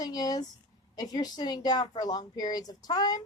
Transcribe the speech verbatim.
thing is, if you're sitting down for long periods of time,